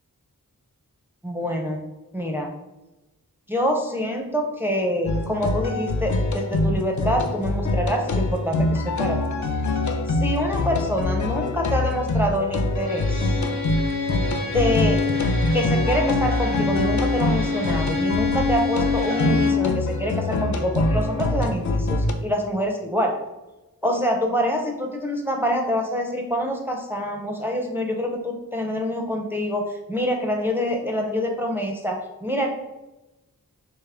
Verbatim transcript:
Bueno, mira, yo siento que, como tú dijiste, desde tu libertad tú me mostrarás lo importante que soy para ti. Si una persona nunca te ha demostrado el interés de que se quiere casar contigo, ni nunca te lo ha mencionado, ni nunca te ha puesto un indicio de que se quiere casar contigo, porque los hombres te dan indicios y las mujeres igual. O sea, tu pareja, si tú tienes una pareja, te vas a decir, ¿cuándo nos casamos? Ay, Dios mío, yo creo que tú tener un hijo contigo. Mira que el anillo de, el anillo de promesa. Mira,